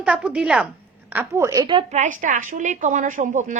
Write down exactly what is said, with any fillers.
আপু দিলাম আপু এটার প্রাইসটা আসলেই কমানো সম্ভব না।